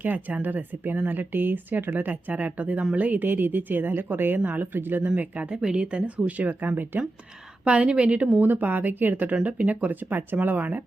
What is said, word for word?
ചക്ക അച്ചാറിൻ്റെ റെസിപ്പിയാണ്. നല്ല ടേസ്റ്റി ആയിട്ടുള്ളൊരു അച്ചാറാട്ടോ. ഇത് നമ്മൾ ഇതേ രീതിയിൽ ചെയ്താൽ കുറേ നാൾ ഫ്രിഡ്ജിലൊന്നും വെക്കാതെ വെളിയിൽ തന്നെ സൂക്ഷിച്ച് വെക്കാൻ പറ്റും. അപ്പോൾ അതിന് വേണ്ടിയിട്ട് മൂന്ന് പാവയ്ക്ക എടുത്തിട്ടുണ്ട്, പിന്നെ കുറച്ച് പച്ചമുളകാണ്.